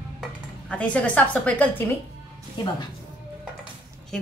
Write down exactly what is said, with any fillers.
आता हे सगळं साफसफाई करते मी. हे बघा